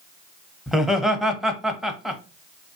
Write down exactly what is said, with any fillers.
(no speech)